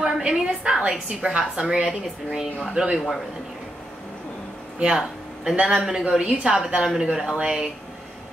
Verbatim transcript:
Warm. I mean, it's not like super hot summery. I think it's been raining a lot, but it'll be warmer than here. Hmm. Yeah. And then I'm gonna go to Utah, but then I'm gonna go to L A